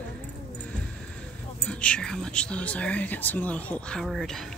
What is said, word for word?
Not sure how much those are. I got some little Holt Howard